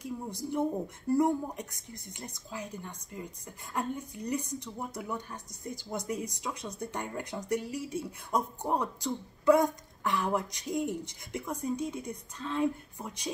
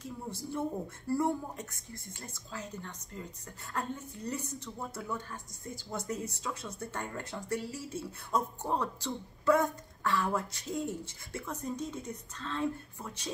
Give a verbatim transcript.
moves. No, no more excuses. Let's quiet in our spirits and let's listen to what the Lord has to say to us, the instructions, the directions, the leading of God to birth our change, because indeed it is time for change.